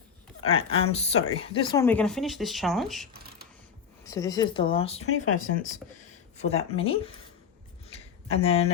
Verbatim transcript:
All right, um, so this one, we're going to finish this challenge. So this is the last twenty-five cents for that mini. And then